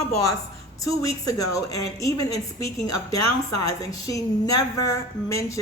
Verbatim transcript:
my boss two weeks ago, and even in speaking of downsizing, she never mentioned